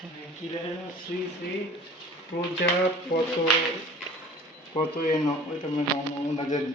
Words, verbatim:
শ্রী শ্রী প্রজাপত কত এন ওইটা মানে